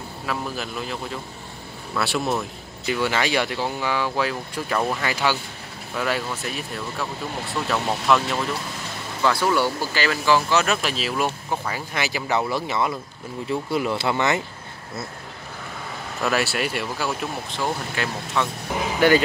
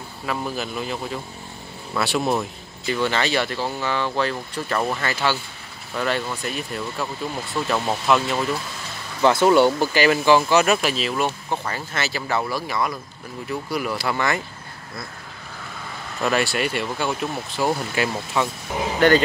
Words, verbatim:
năm mươi nghìn luôn nha cô chú. Mã số mười. Thì vừa nãy giờ thì con quay một số chậu hai thân. Và ở đây con sẽ giới thiệu với các cô chú một số chậu một thân nha cô chú. Và số lượng bậc cây bên con có rất là nhiều luôn, có khoảng hai trăm đầu lớn nhỏ luôn, nên cô chú cứ lựa thoải mái. Đó. Ở đây sẽ giới thiệu với các cô chú một số hình cây một thân. Đây là